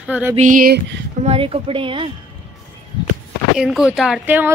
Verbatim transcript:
और अभी ये हमारे कपड़े हैं, इनको उतारते हैं और